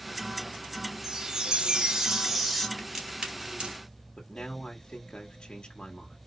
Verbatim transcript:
But now I think I've changed my mind.